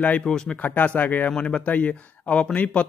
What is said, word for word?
Life है उसमें खटास आ गया है, मैंने बताइए। अब अपने ही पत्नी